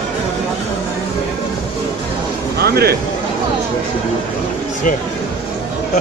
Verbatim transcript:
Amire. Sve.